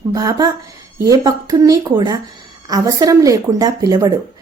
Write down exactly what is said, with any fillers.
బాబా ఏ భక్తుణ్ణి కూడా అవసరం లేకుండా పిలవడు.